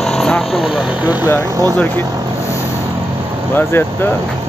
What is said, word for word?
Avtomobillarni ko'rdilaring. Hozirgi vaziyatda